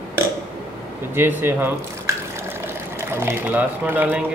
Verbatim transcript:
तो जैसे हम अब ये ग्लास में डालेंगे।